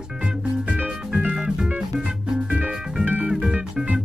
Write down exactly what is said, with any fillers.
(no speech)